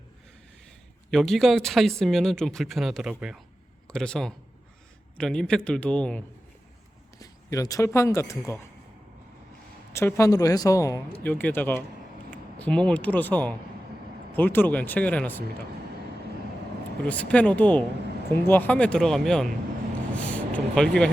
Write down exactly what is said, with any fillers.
여기가 차 있으면은 좀 불편하더라고요. 그래서 이런 임팩들도 이런 철판 같은 거, 철판으로 해서 여기에다가 구멍을 뚫어서 볼트로 그냥 체결해 놨습니다. 그리고 스패너도 공구와 함에 들어가면 좀 걸기가